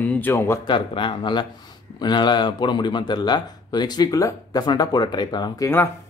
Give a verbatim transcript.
கொஞ்சம் ஒர்க்காக இருக்கிறேன், அதனால் என்னால் போட முடியுமா தெரில. ஸோ நெக்ஸ்ட் வீக்குள்ளே டெஃபினட்டாக போட ட்ரை பண்ணலாம். ஓகேங்களா?